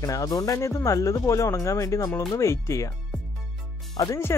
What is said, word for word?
അതുകൊണ്ട് തന്നെ ഇത് നല്ലതുപോലെ ഉണങ്ങാൻ വേണ്ടി നമ്മളൊന്ന് വെയിറ്റ് ചെയ്യാം. അതിനുശേഷം